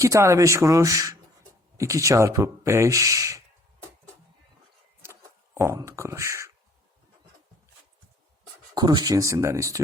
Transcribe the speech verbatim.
iki tane beş kuruş. iki çarpı beş. on kuruş. Kuruş cinsinden istiyor.